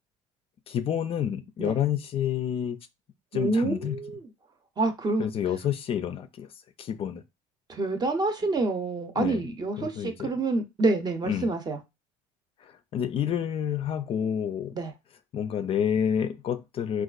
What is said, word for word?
기본은 네. 열한 시쯤 오. 잠들기. 아 그럼 그래서 여섯 시에 일어나기였어요 기본은. 대단하시네요. 네. 아니 여섯 그래서 시 이제 그러면 네네. 음. 말씀하세요. 인제 일을 하고 네. 뭔가 내 것들을